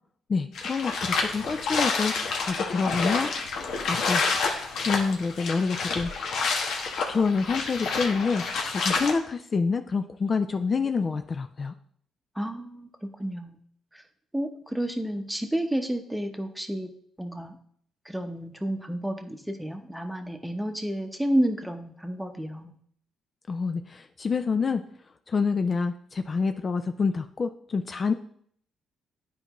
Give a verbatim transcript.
네. 그런 것들을 쪼끔 떨치려고 다시 들어가면 이렇게 저는 그래도 머리가 쪼끔 비워낸 상태이기 때문에 약간 생각할 수 있는 그런 공간이 쪼금 생기는 것 같더라고요. 아 그렇군요. 어 그러시면 집에 계실 때에도 혹시 뭔가 그런 좋은 방법이 있으세요? 나만의 에너지를 채우는 그런 방법이요. 어 네. 집에서는 저는 그냥 제 방에 들어가서 문 닫고 좀 잔